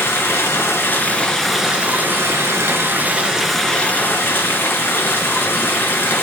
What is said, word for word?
(no speech)